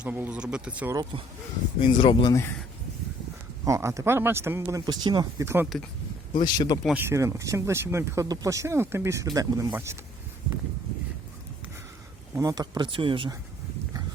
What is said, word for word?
Можна було зробити цього року, він зроблений. О, а тепер, бачите, ми будемо постійно підходити ближче до площі Ринок. Чим ближче будемо підходити до площі Ринок, тим більше людей будемо бачити. Воно так працює вже.